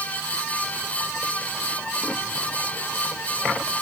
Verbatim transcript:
(no speech)